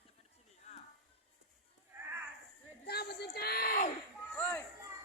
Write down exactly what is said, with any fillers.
Jangan di sini. Ah.